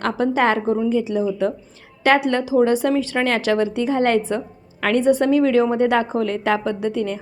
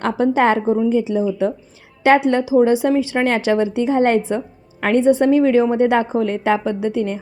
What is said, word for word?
आपण तयार करून घेतलं होतं त्यातलं थोडंसं मिश्रण याच्यावरती घालायचं आणि जसं मी व्हिडिओमध्ये दाखवले त्या पद्धतीने